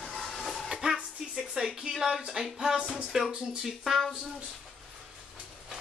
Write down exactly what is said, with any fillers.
Capacity six point eight kilos, eight persons, built in two thousand.